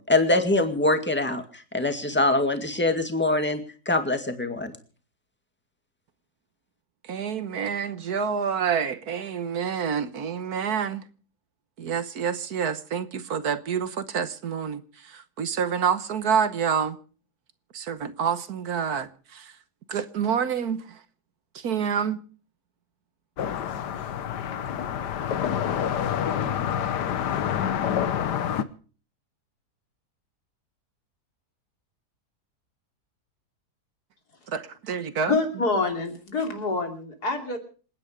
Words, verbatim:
and let him work it out. And that's just all I wanted to share this morning. God bless everyone. Amen, Joy. Amen. Amen. Yes, yes, yes. Thank you for that beautiful testimony. We serve an awesome God, y'all. We serve an awesome God. Good morning, Kim. There you go. Good morning. Good morning. I just